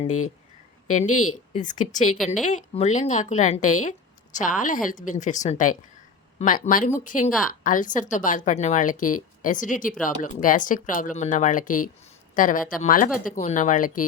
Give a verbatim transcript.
అండి ఏండి ఇది స్కిప్ చేయకండి. ముల్లంగి ఆకులు అంటే చాలా హెల్త్ బెనిఫిట్స్ ఉంటాయి. మరి ముఖ్యంగా అల్సర్తో బాధపడిన వాళ్ళకి, ఎసిడిటీ ప్రాబ్లం, గ్యాస్ట్రిక్ ప్రాబ్లం ఉన్న వాళ్ళకి, తర్వాత మలబద్ధకం ఉన్న వాళ్ళకి,